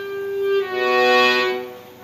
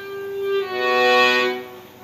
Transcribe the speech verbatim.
(no speech)